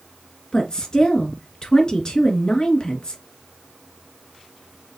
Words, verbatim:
But still, twenty-two and ninepence.